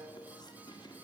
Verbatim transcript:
(no speech)